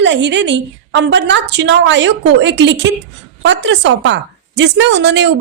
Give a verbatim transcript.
लहिरे ने अंबरनाथ चुनाव आयोग को एक लिखित पत्र सौंपा जिसमें उन्होंने